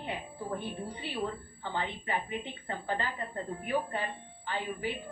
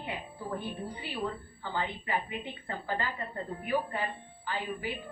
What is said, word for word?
है, तो वहीं दूसरी ओर हमारी प्राकृतिक संपदा का सदुपयोग कर आयुर्वेद